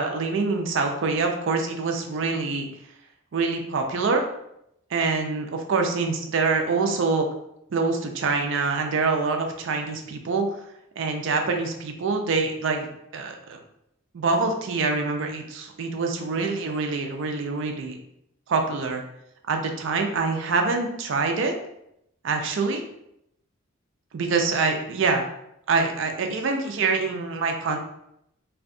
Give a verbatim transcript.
Uh, living in South Korea, of course, it was really, really popular. And of course, since they're also close to China and there are a lot of Chinese people and Japanese people, they like uh, bubble tea. I remember it's it was really, really, really, really popular at the time. I haven't tried it actually because I, yeah, I, I even here in my country